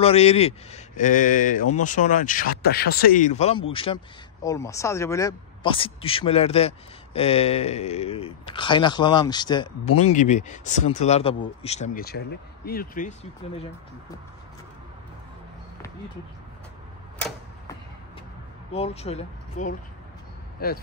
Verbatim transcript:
eğri, e, ondan sonra hatta şase eğri falan bu işlem olmaz. Sadece böyle basit düşmelerde e, kaynaklanan işte bunun gibi sıkıntılarda bu işlem geçerli. İyi tut reis, yükleneceğim. İyi tut. Doğrult şöyle, doğrult. Evet.